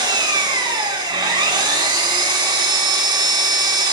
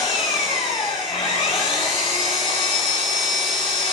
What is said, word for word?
(no speech)